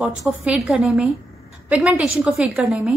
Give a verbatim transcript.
spots को fade करने में, पिगमेंटेशन को फेड करने में